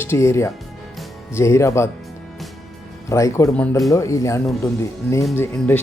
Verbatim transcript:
Area Zaheerabad Raikode మండల్లో ఈ land ఉంటుంది. Names industry